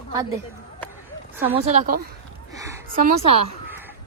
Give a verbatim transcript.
हात दे. समोसा दाखव. समोसा